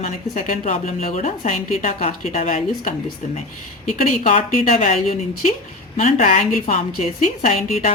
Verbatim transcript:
మనకి సెకండ్ ప్రాబ్లంలో కూడా sine theta cos theta values కనిపిస్తున్నాయి. ఇక్కడ ఈ కాట్ థీటా వాల్యూ నుంచి మనం ట్రయాంగిల్ ఫామ్ చేసి సైన్ థీటా